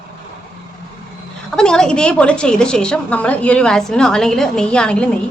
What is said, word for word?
അപ്പോൾ നിങ്ങൾ ഇതേപോലെ ചെയ്ത ശേഷം നമ്മൾ ഈ ഒരു വാസലിനോ അല്ലെങ്കിൽ നെയ്യാണെങ്കിൽ നെയ്യ്